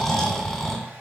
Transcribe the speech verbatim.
(no speech)